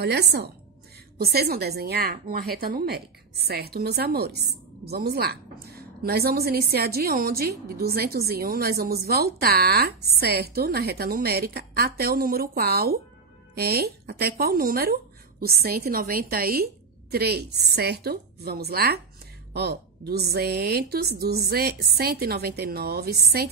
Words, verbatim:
Olha só, vocês vão desenhar uma reta numérica, certo, meus amores? Vamos lá. Nós vamos iniciar de onde? De duzentos e um, nós vamos voltar, certo, na reta numérica, até o número qual? Hein? Até qual número? O cento e noventa e três, certo? Vamos lá? Ó, duzentos, duzentos, cento e noventa e nove, cento